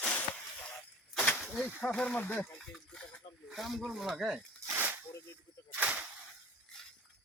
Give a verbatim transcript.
এই খাসের মধ্যে কাম করবো লাগে।